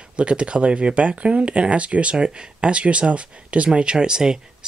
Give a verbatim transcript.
Look at the color of your background and ask your ask yourself, does my chart say